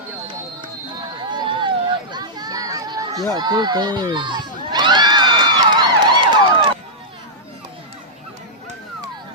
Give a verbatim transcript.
Dạ, cuối cùng.